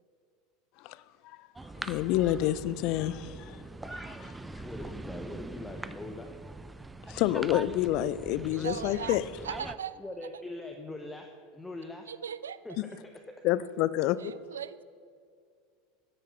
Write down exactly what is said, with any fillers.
Yeah, it be like that sometimes. Tell me what it be like. It be just like that. What it be like? Nola, Nola. Shut the fuck up.